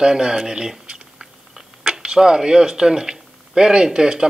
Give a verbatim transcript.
tänään, eli Saariöisten perinteistä